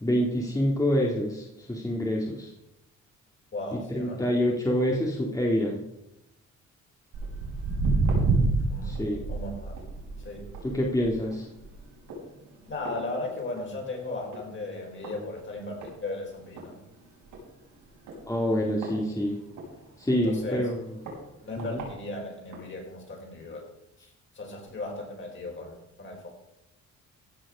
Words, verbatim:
veinticinco veces sus ingresos y Wow, treinta y ocho veces su EBITDA. Sí. un montón. Sí. ¿Tú qué piensas? Nada, la verdad que bueno, yo tengo bastante de envidia por estar invertido en el S and P, ¿no? Oh, bueno, sí, sí. Sí, pero... Entonces, no Ujú. invertiría en Nvidia como stock individual. O sea, yo estoy bastante metido con, con el fondo.